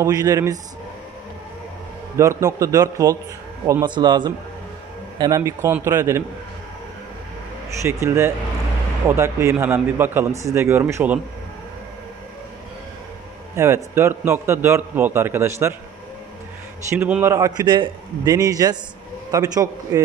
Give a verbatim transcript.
Bujilerimiz dört nokta dört volt olması lazım. Hemen bir kontrol edelim. Şu şekilde odaklayayım, hemen bir bakalım. Siz de görmüş olun. Evet, dört nokta dört volt arkadaşlar. Şimdi bunları aküde deneyeceğiz. Tabii çok